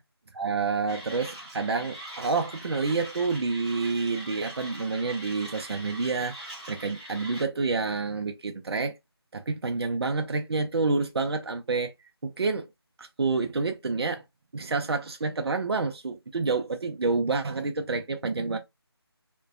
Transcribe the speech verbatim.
Eee, terus kadang oh aku pernah lihat tuh di di apa namanya, di sosial media, mereka ada juga tuh yang bikin trek, tapi panjang banget treknya itu, lurus banget ampe mungkin aku hitung-hitung ya, bisa seratus meteran Bang, su itu jauh berarti jauh banget itu treknya, panjang banget.